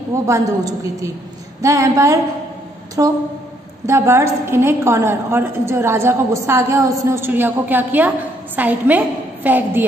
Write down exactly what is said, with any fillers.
वो बंद हो चुकी थी। The empire throw the birds in A corner, और जो राजा को गुस्सा आ गया उसने उस चिड़िया को क्या किया, साइड में फेंक दिया।